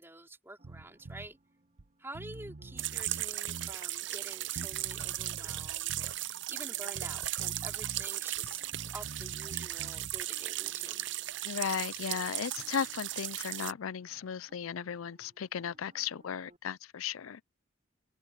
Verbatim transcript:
those workarounds, right? How do you keep your team from getting totally overwhelmed or even burned out when everything's just off the usual day-to-day routine? Right, yeah. It's tough when things are not running smoothly and everyone's picking up extra work, that's for sure.